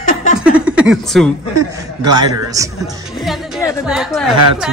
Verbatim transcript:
to gliders. You had to do a clap. I had to.